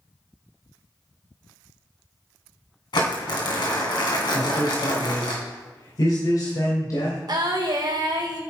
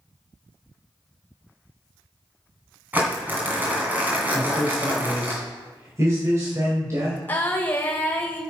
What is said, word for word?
The first thought was, is this then death? Oh yeah, you